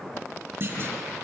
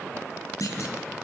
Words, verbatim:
(no speech)